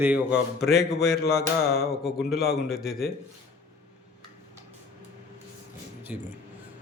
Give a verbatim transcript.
ఇది ఒక brake wire లాగా ఒక గుండు లాగా ఉండేది ఇది